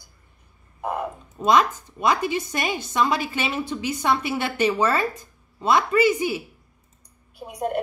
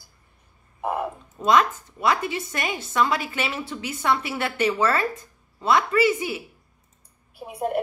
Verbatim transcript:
Um, what? What did you say? Somebody claiming to be something that they weren't? What, Breezy? Can you say it